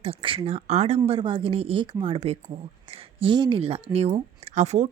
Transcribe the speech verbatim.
ತಕ್ಷಣ ಆಡಂಬರವಾಗಿಯೇ ಏಕೆ ಮಾಡಬೇಕು? ಏನಿಲ್ಲ, ನೀವು ಆ ಫೋಟೋ